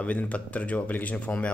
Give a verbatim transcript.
आवेदन पत्र जो एप्लीकेशन फॉर्म में